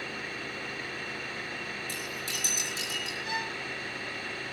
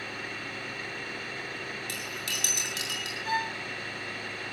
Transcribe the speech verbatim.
(no speech)